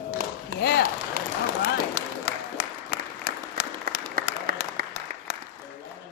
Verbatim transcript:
Yeah. All right.